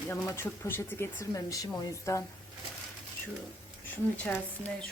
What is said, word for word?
Yanıma çöp poşeti getirmemişim, o yüzden şu şunun içerisine